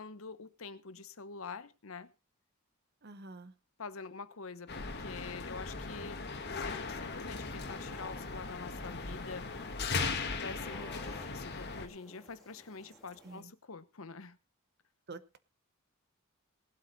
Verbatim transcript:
o tempo de celular, né. Aham. Fazendo alguma coisa, porque eu acho que se a gente simplesmente tentar tirar o celular da nossa vida, vai ser muito difícil, porque hoje em dia faz praticamente parte do Sim. nosso corpo, né. Tota